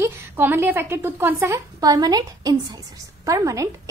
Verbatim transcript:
Commonly affected tooth कौन सा है? Permanent incisors. परमानेंट